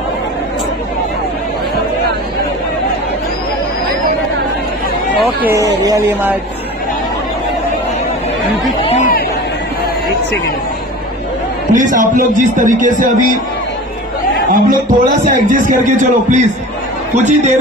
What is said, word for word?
Okay, really much. एक second please, आप लोग जिस तरीके से अभी आप लोग थोड़ा सा एडजस्ट करके चलो प्लीज, कुछ ही देर